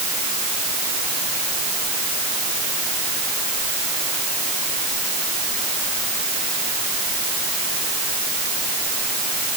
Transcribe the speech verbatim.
(no speech)